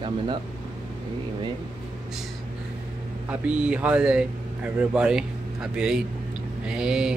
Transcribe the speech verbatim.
Coming up. Hey, man. Happy holiday, everybody. Happy Eid. Hey.